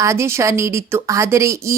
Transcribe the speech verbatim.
ಆದೇಶ ನೀಡಿತ್ತು. ಆದರೆ ಈ